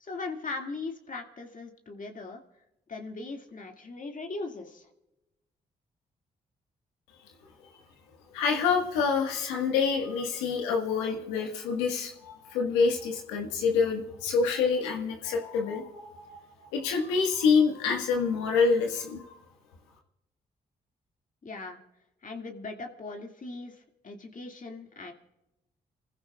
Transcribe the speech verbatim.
So when families practice it together, then waste naturally reduces. I hope uh, someday we see a world where food is food waste is considered socially unacceptable. It should be seen as a moral lesson. Yeah, and with better policies, education, and